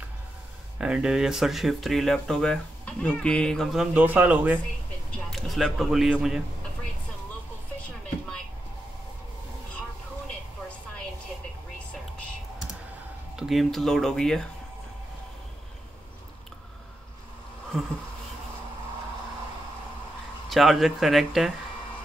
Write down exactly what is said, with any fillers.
And ये sir shift three laptop है जो कि कम से कम दो साल हो गए इस लैपटॉप को लिए मुझे। तो गेम तो लोड हो गई है। चार्जर कनेक्ट है।